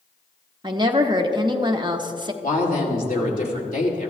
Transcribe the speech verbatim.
I never heard anyone else say. Why then is there a different date